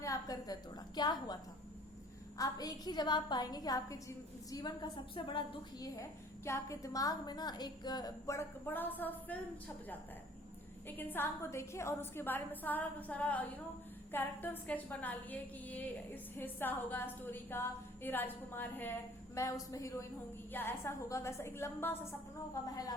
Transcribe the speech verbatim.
आपका हृदय तोड़ा, क्या हुआ था? आप एक ही जवाब पाएंगे कि आपके जीवन का सबसे बड़ा दुख ये है कि आपके दिमाग में ना एक बड़ा बड़ा सा फिल्म छप जाता है। एक इंसान को देखे और उसके बारे में सारा का सारा यू नो कैरेक्टर स्केच बना लिए कि ये इस हिस्सा होगा स्टोरी का, ये राजकुमार है, मैं उसमें हीरोइन होंगी, या ऐसा होगा वैसा, एक लंबा सा सपनों का महल